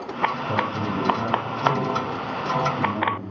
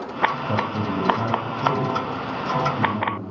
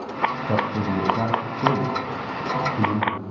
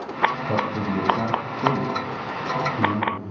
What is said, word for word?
Pertunjukan film.